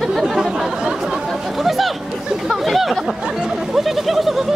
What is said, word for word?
가만 있어! 가만 있어! 어디 이렇게 하고 있어!